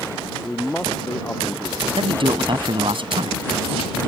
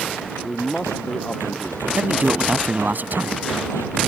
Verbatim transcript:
We must be up and do it. Haven't built that in the last time.